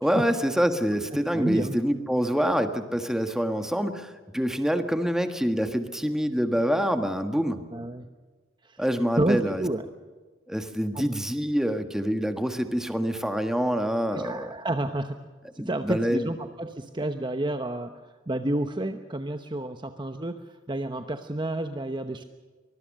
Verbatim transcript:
Ouais, ouais, c'est ça, c'est c'était dingue, mais ils étaient venus pour se voir et peut-être passer la soirée ensemble. Et puis au final, comme le mec, il a fait le timide, le bavard, ben, boum. Ah ouais. Ouais, je me Non, rappelle, du ouais, coup, heu c'était heu, c'était Dizzy, heu, qui avait eu la grosse épée sur Nefarian là, heu, C'est ça, en dans fait, c'est la des gens parfois qui se cachent derrière, heu, bah, des hauts faits, comme il y a sur, heu, certains jeux, derrière un personnage, derrière des ch